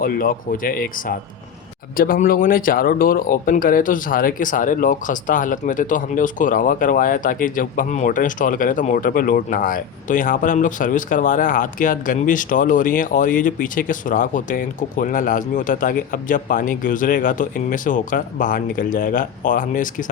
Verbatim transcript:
और लॉक हो जाए एक साथ। अब जब हम लोगों ने चारों डोर ओपन करे तो सारे के सारे लॉक खस्ता हालत में थे, तो हमने उसको रवा करवाया ताकि जब हम मोटर इंस्टॉल करें तो मोटर पे लोड ना आए। तो यहाँ पर हम लोग सर्विस करवा रहे हैं, हाथ के हाथ गन भी इंस्टॉल हो रही है और ये जो पीछे के सुराख होते हैं इनको खोलना लाजमी होता है ताकि अब जब पानी गुजरेगा तो इनमें से होकर बाहर निकल जाएगा। और हमने इसकी